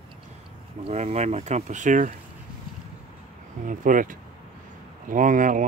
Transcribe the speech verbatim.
I'm going to go ahead and lay my compass here. I'm going to put it along that line.